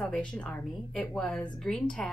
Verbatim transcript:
Salvation Army. It was green tab.